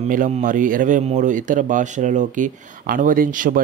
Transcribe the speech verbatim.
తమిళం మరియు ఇరవై మూడు ఇతర భాషలలోకి అనువదించబడి